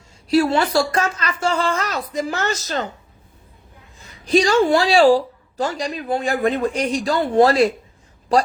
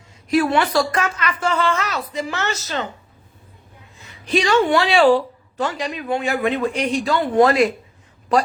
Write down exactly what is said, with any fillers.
He wants to come after her house, the mansion. He don't want it. Oh, don't get me wrong. You're running with it. He don't want it. But